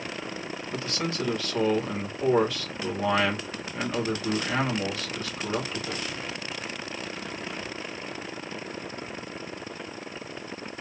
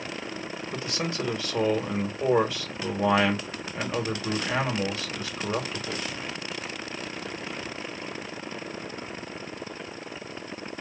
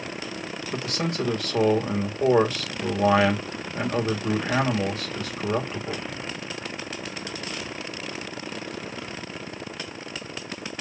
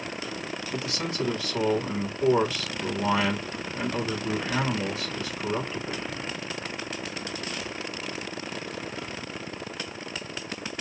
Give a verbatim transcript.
But the sensitive soul in the horse, the lion, and other brute animals is corruptible.